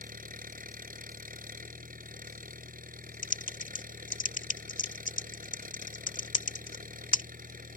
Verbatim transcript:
(no speech)